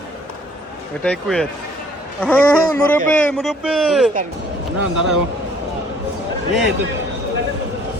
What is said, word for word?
এটাই কুয়েত। মুরব্বি মুরব্বি না দাঁড়াও। এই তো